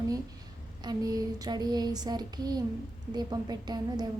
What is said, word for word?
అన్నీ రెడీ అయ్యేసరికి దీపం పెట్టాను.